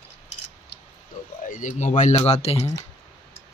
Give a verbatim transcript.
तो गाइस एक मोबाइल लगाते हैं।